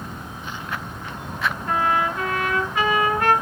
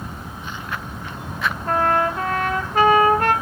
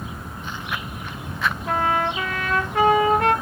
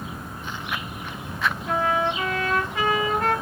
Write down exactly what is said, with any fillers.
(no speech)